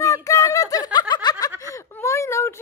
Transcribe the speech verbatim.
Nakalot! Mój nauczyciel